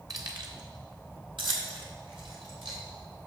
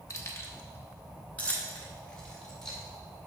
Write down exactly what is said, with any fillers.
(no speech)